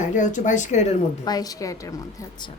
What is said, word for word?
এটা হচ্ছে বাইশ ক্যারেটের মধ্যে বাইশ ক্যারেটের মধ্যে। আচ্ছা